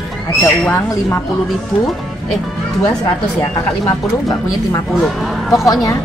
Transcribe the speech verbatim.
Ada uang lima puluh ribu, eh dua seratus ya, kakak lima puluh, mbak Kunyit lima puluh. Pokoknya